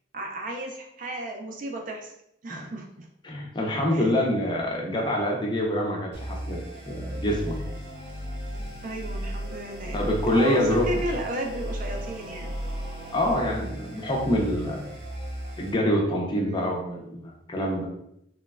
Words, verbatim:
ع- عايز ح- مصيبة تحصل. الحمد لله ان جت على قد جيبه، يعني ما جاتش حفلة جسمه. ايوه الحمد لله. طب الكلية خلاص ظروف؟ اوكي، الاوقات بيبقوا شياطين يعني. اه يعني بحكم ال- الجري والتنطيط بقى والكلام ده.